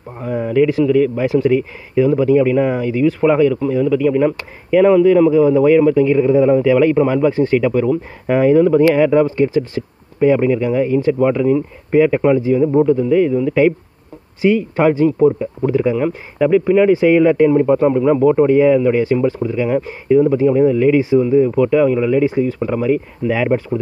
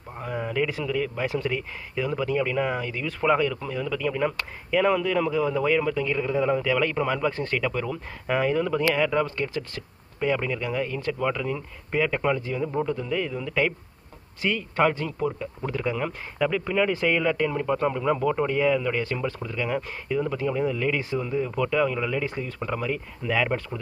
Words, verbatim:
லேடிஸும் சரி பாய்ஸும் சரி இது வந்து பார்த்திங்க அப்படின்னா இது யூஸ்ஃபுல்லாக இருக்கும். இது வந்து பார்த்திங்க அப்படின்னா ஏன்னா வந்து நமக்கு அந்த ஒயர் மாதிரி தொங்கி இருக்கிறது அதெல்லாம் தேவையில்லை. இப்போ நம்ம அன்பாக்சிங் ஸ்ட்ரெயிட்டாக போயிடுவோம். இது வந்து பார்த்திங்கன்னா ஏர் ட்ராப் ஸ்கெட் செட் செட் பே அப்படின்னு இருக்காங்க. இன்செட் வாட்டர் இன் பேர் டெக்னாலஜி வந்து ப்ளூடூத் வந்து இது வந்து டைப் சி சார்ஜிங் போர்ட் கொடுத்துருக்காங்க. அப்படியே பின்னாடி சைடில் டேன் பண்ணி பார்த்தோம் அப்படின்னா போட்டோடைய அதோடைய சிம்பிள்ஸ் கொடுத்துருக்காங்க. இது வந்து பார்த்திங்க அப்படின்னா லேடிஸ் வந்து போட்டு அவங்களோட லேடிஸ்க்கு யூஸ் பண்ணுற மாதிரி இந்த ஏர்பேட்ஸ் கொடுத்து